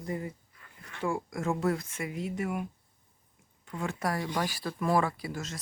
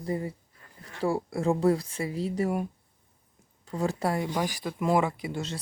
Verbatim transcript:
Хто робив це відео, повертаю, бачите, тут мороки дуже